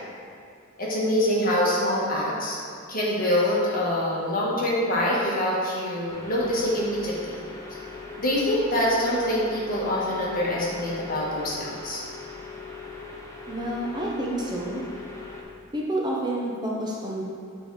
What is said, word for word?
It's amazing how small acts can build uh, long term pride without you noticing immediately. Do you think that's something people often underestimate about themselves? Well, I think so. People often focus on